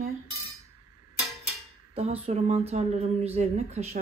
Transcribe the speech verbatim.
Daha sonra mantarlarımın üzerine kaşar